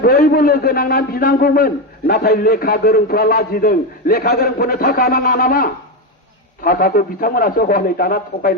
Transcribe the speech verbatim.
बयबो लोगो नांनानै बिनांगौमोन नाथाय लेखा गोरोंफ्रा लाजिदों लेखा गोरोंफोरनो थाखा नाङा नामा थाखाखौ बिथांमोनासो हनै दाना थगाय